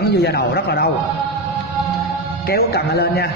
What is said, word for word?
Như da đầu rất là đau. Kéo cần lên nha.